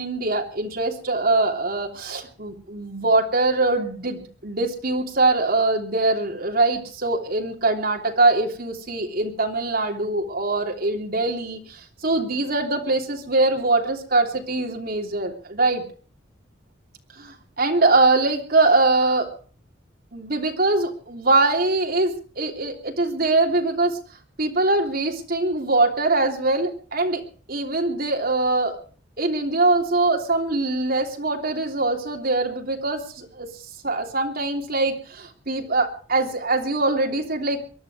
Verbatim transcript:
India, interest uh, uh, water uh, di- disputes are uh, there, right? So in Karnataka, if you see in Tamil Nadu or in Delhi, so these are the places where water scarcity is major, right? And uh, like uh, uh, be- because why is it, it is there? Be- because people are wasting water as well, and even they uh, in India also some less water is also there, be- because s- sometimes like people, as as you already said, like